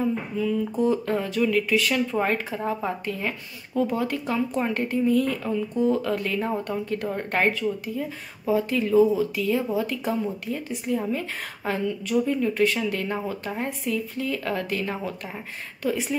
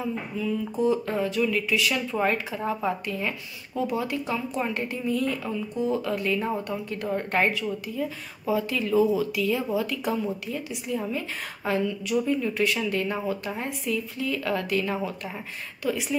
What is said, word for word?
हम उनको जो न्यूट्रिशन प्रोवाइड करा पाते हैं वो बहुत ही कम क्वांटिटी में ही उनको लेना होता है। उनकी डाइट जो होती है बहुत ही लो होती है, बहुत ही कम होती है, तो इसलिए हमें जो भी न्यूट्रिशन देना होता है सेफली देना होता है। तो इसलिए